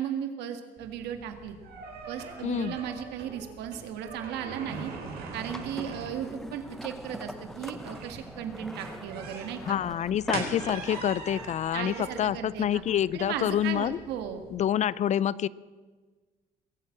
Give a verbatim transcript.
मग मी first video टाकली. First व्हिडिओला हं. माझी काही रिस्पॉन्स एवढा चांगला आला नाही. कारण की अ, YouTube पण चेक करत असतं, की अ, कशी कंटेंट टाकते वगैरे नाही का? हां. आणि सारखे-सारखे करते का? आणि फक्त सारखं-सारखं असंच करते नाही, का? की आणि एकदा माझं करून काय मग होत हो. दोन आठवडे मग के